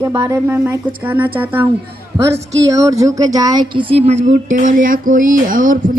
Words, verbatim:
के बारे में मैं कुछ कहना चाहता हूँ। फर्श की ओर झुक जाए किसी मजबूत टेबल या कोई और